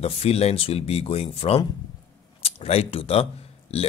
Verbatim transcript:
the field lines will be going from right to the